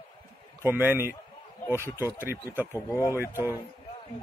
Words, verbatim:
po meni Ošuto tri puta po golu i to